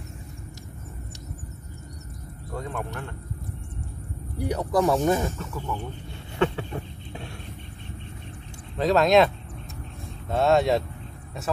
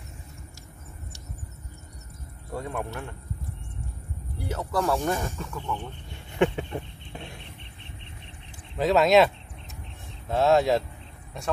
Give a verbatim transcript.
Coi cái mồng nó nè. Với ốc có mồng á, có, có mồng. Rồi các bạn nha. Đó giờ